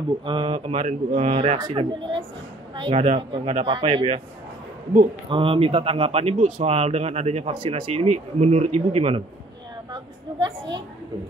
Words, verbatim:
Bu, uh, kemarin Bu, uh, reaksinya Bu? Nggak ada nggak ada apa-apa ya Bu ya? Bu, uh, minta tanggapan Ibu soal dengan adanya vaksinasi ini, menurut Ibu gimana Bu? Ya bagus juga sih.